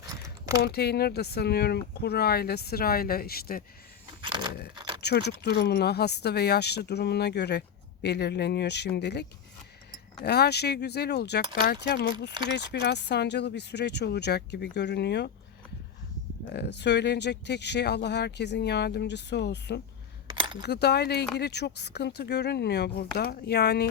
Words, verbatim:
Konteyner de sanıyorum kurayla sırayla işte e, çocuk durumuna, hasta ve yaşlı durumuna göre belirleniyor şimdilik. E, her şey güzel olacak belki ama bu süreç biraz sancılı bir süreç olacak gibi görünüyor. E, söylenecek tek şey Allah herkesin yardımcısı olsun. Gıda ile ilgili çok sıkıntı görünmüyor burada. Yani